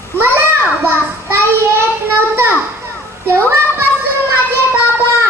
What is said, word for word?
मला वाचता येत नव्हतं. तेव्हापासून माझे बाबा